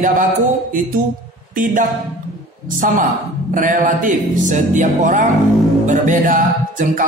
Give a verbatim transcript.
Tidak baku itu tidak sama, relatif. Setiap orang berbeda jengkal